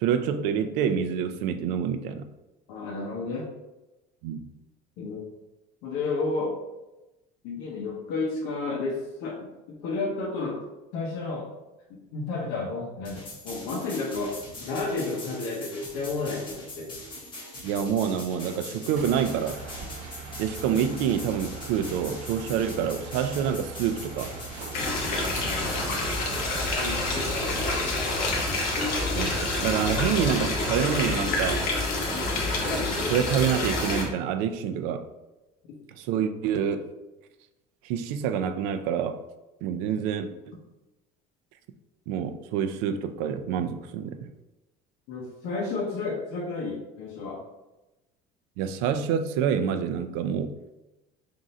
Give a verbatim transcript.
それをちょっと入れて、水で薄めて飲むみたいな。ああ、なるほどね。うん。うん、それを、できるね、よっかいつかです。さそれやった後の最初の食べたご飯って何？もうまさになんか、ラーメンとか食べたいって絶対思わないと思って。いや、思うな、もう、だから食欲ないから。で、しかも一気に多分食うと調子悪いから、最初なんかスープとか。だから変になんか食べ物になんか、これ食べなきゃいけないみたいなアディクションとか、そういう必死さがなくなるから、もう全然、もうそういうスープとかで満足するんだよね。最初はつらい、つらくない最初は。いや、最初は辛いよ、マジで。なんかも